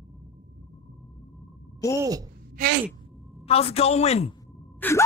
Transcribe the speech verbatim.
Oh, hey, how's it going?